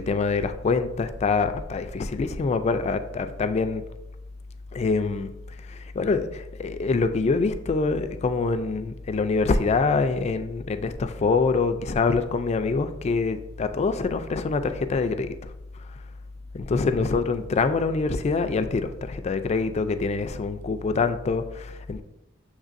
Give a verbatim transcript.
El tema de las cuentas está, está dificilísimo. También, eh, bueno, en lo que yo he visto como en, en la universidad, en, en estos foros, quizás hablar con mis amigos, que a todos se nos ofrece una tarjeta de crédito. Entonces nosotros entramos a la universidad y al tiro, tarjeta de crédito que tiene eso, un cupo tanto.